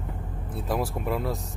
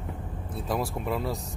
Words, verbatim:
Necesitamos comprar unas